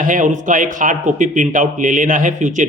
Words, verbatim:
है और उसका एक हार्ड कॉपी प्रिंट आउट ले लेना है फ्यूचर